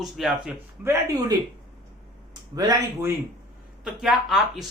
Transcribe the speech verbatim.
पूछ लिया आपसे, where do you live, where are you going, तो क्या आप इस